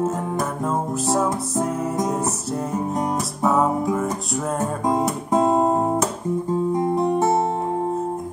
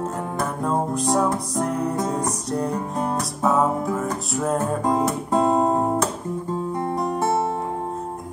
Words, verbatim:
And I know some say this day is arbitrary.